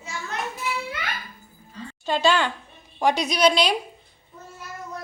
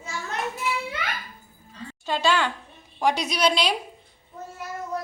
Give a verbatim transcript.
Tata, what is your name?